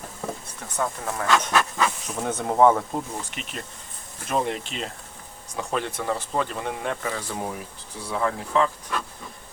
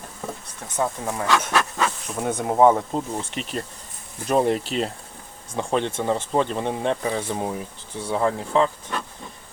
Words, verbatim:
стресати намет, щоб вони зимували тут, оскільки бджоли, які знаходяться на розплоді, вони не перезимують. Це загальний факт.